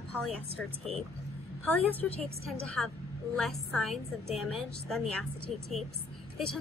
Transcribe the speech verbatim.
polyester tape. Polyester tapes tend to have less signs of damage than the acetate tapes. They tend